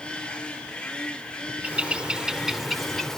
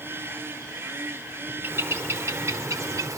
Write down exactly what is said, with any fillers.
(no speech)